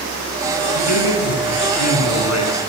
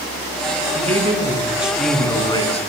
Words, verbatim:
You know it.